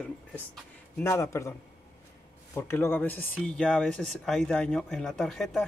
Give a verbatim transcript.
es nada, perdón, porque luego a veces sí, ya a veces hay daño en la tarjeta.